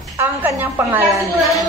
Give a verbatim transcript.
Ang kanyang pangalan.